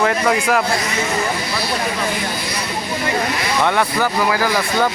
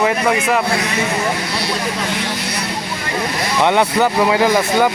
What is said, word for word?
Wait lang, isa. Ah, last lap, mga idol, last lap.